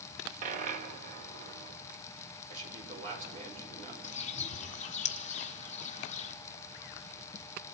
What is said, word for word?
I should leave the last man to you now.